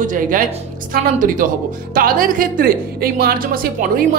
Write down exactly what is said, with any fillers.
জায়গায় স্থানান্তরিত হব। তাদের ক্ষেত্রে এই মার্চ মাসে পনেরোই